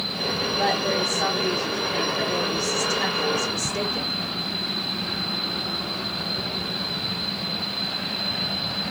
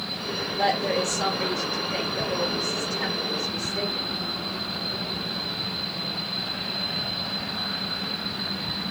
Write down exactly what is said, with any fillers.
That brings some reason to think that Ilias' temple is mistaken.